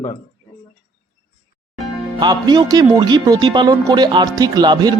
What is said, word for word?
আপনিও কি মুরগি প্রতিপালন করে আর্থিক লাভের